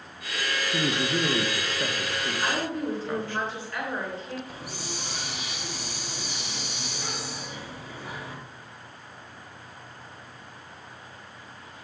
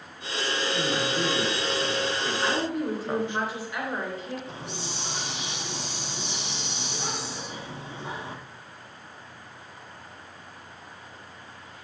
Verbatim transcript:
I will be with you as much as ever I can.